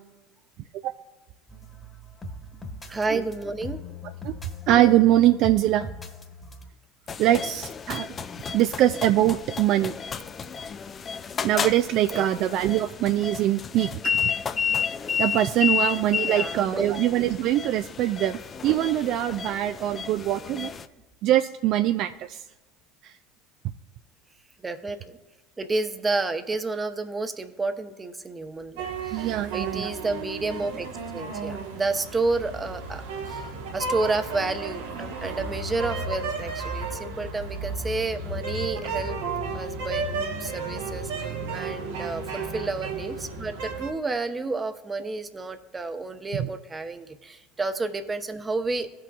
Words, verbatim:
Hi, good morning. Hi, good morning, Tanzila. Let's discuss about money. Nowadays, like uh, the value of money is in peak. The person who have money, like uh, everyone is going to respect them, even though they are bad or good, whatever. Just money matters. Definitely. It is the it is one of the most important things in human life. Yeah, It yeah, is the medium of exchange. Yeah, the store, uh, uh, a store of value um, and a measure of wealth. Actually, in simple term, we can say money help us buy goods, services, and uh, fulfill our needs. But the true value of money is not uh, only about having it. It also depends on how we